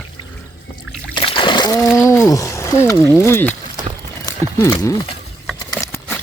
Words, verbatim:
โอ้โห